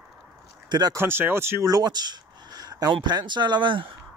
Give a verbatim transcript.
Det der konservative lort. Er hun panser, eller hvad?